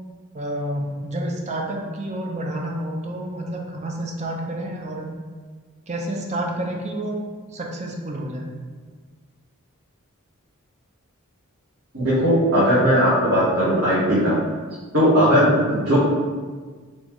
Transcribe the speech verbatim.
अ, जब स्टार्टअप की ओर बढ़ाना हो तो मतलब कहाँ से स्टार्ट करें और कैसे स्टार्ट करें कि वो सक्सेसफुल हो जाए? देखो, अगर मैं आपको बात करूं आईटी का, तो अगर जो